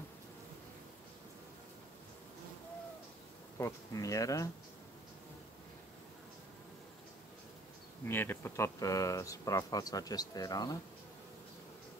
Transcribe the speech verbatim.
pot-mieră, miere pe toată suprafața acestei rane.